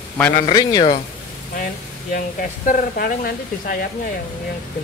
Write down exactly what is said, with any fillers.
Mainan ring ya? Main yang caster paling nanti di sayapnya yang yang